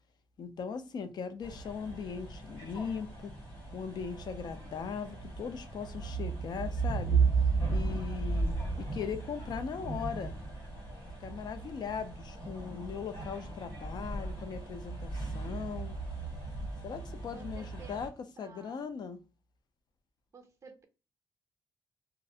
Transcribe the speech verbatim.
Então, assim, eu quero deixar um ambiente limpo, um ambiente agradável, que todos possam chegar, sabe? E, e querer comprar na hora. Ficar maravilhados com o meu local de trabalho, com a minha apresentação. Será que você pode me Você quer ajudar com essa passar, grana? você